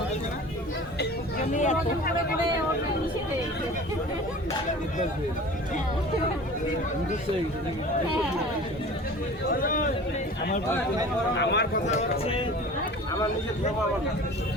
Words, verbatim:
আমার কথা হচ্ছে আমার নিজের ধর্ম আমার